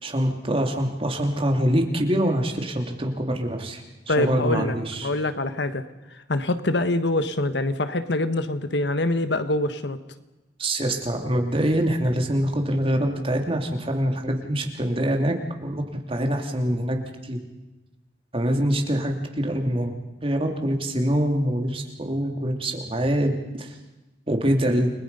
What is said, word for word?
شنطة شنطة شنطة ليك كبيرة وأنا هشتري شنطتين كبار لنفسي عشان طيب برضه ما هقول لك عنديش. هقول لك على حاجه. هنحط بقى ايه جوه الشنط؟ يعني فرحتنا جبنا شنطتين، هنعمل ايه بقى جوه الشنط؟ بس يا اسطى مبدئيا احنا لازم ناخد الغيارات بتاعتنا عشان فعلا الحاجات دي مش هتلاقيها هناك، والقطن بتاعنا أحسن من هناك بكتير. فلازم نشتري حاجات كتير أوي من هنا، غيارات ولبس نوم ولبس خروج ولبس قعاد وبدل.